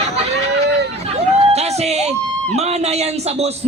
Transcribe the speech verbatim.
Kasi mana yan sa boss